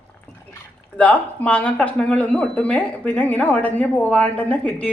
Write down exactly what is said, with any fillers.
ഇതാ മാങ്ങ കഷ്ണങ്ങളൊന്നും ഒട്ടുമേ പിന്നെ ഇങ്ങനെ ഉടഞ്ഞ് പോവാണ്ട് തന്നെ കിട്ടി.